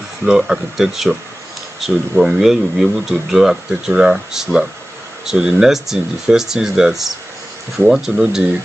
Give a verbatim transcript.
floor architecture. So from where you'll be able to draw architectural slab. So the next thing, the first thing is that if you want to know the